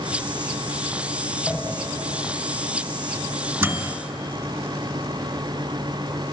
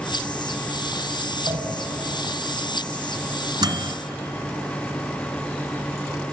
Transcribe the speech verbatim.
(no speech)